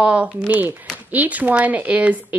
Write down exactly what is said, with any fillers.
all me. Each one is a